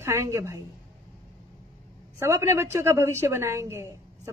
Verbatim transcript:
खाएंगे भाई, सब अपने बच्चों का भविष्य बनाएंगे।